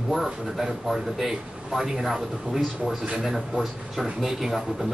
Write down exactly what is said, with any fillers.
were for the better part of the day, fighting it out with the police forces, and then, of course, sort of making up with the